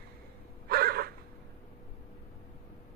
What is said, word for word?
(no speech)